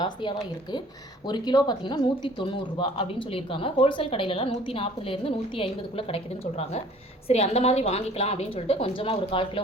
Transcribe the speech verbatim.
ஜாஸ்தியாக தான் இருக்குது. ஒரு கிலோ பார்த்திங்கன்னா நூற்றி தொண்ணூறுரூவா அப்படின்னு சொல்லியிருக்காங்க. ஹோல்சேல் கடையிலலாம் நூற்றி நாற்பதுலேருந்து நூற்றி ஐம்பதுக்குள்ளே கிடைக்குதுன்னு சொல்கிறாங்க. சரி அந்த மாதிரி வாங்கிக்கலாம் அப்படின்னு சொல்லிட்டு கொஞ்சமாக ஒரு கால் கிலோ